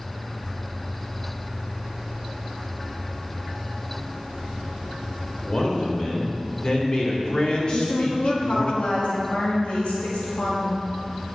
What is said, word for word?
One of the men then made a grand The speech Tempur in order. Power Labs M R K six quantum